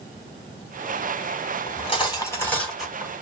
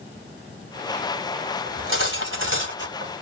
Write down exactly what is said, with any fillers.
(no speech)